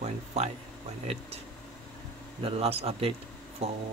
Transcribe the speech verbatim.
point five point eight, the last update for